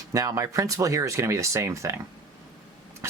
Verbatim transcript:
Now, my principle here is going to be the same thing.